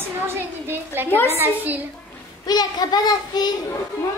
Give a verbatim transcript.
Sinon j'ai une idée, la cabane à fil. Oui, la cabane à fil.